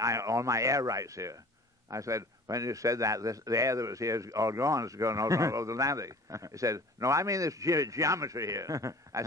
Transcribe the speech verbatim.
I, on my air rights here. I said, when you said that, this, the air that was here is all gone. It's going all over the Atlantic. He said, no, I mean this ge geometry here. I